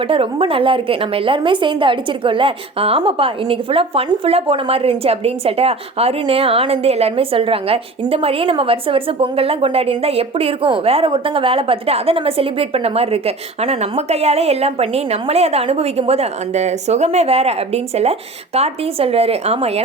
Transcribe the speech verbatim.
But ரொம்ப நல்லா இருக்குது, நம்ம எல்லாருமே சேர்ந்து அடிச்சிருக்கோம்ல. ஆமாப்பா இன்றைக்கி ஃபுல்லாக ஃபன் ஃபுல்லாக போன மாதிரி இருந்துச்சு அப்படின்னு சொல்லிட்டு அருண் ஆனந்த் எல்லாருமே சொல்கிறாங்க. இந்த மாதிரியே நம்ம வருஷம் வருஷம் பொங்கல்லாம் கொண்டாடி இருந்தால் எப்படி இருக்கும், வேற ஒருத்தவங்க வேலை பார்த்துட்டு அதை நம்ம செலிப்ரேட் பண்ண மாதிரி இருக்குது. ஆனால் நம்ம கையாலே எல்லாம் பண்ணி நம்மளே அதை அனுபவிக்கும் போது அந்த சுகமே வேற அப்படின்னு சொல்ல கார்த்தியும் சொல்கிறாரு. ஆமாம்